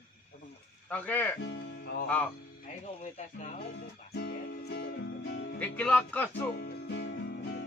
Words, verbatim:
Oke. Oh. Oh. Ayo komunitas naon tuh basket. Di kilo kosong.